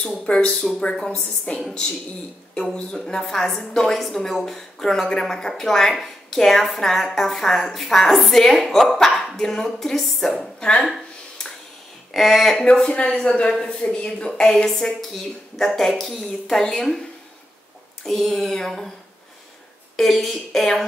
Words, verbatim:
super, super consistente e eu uso na fase dois do meu cronograma capilar, que é a, fra a fa fase opa, de nutrição, tá? É, meu finalizador preferido é esse aqui, da Tech Italy, e ele é